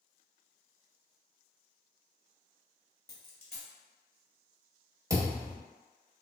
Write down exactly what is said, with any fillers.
(no speech)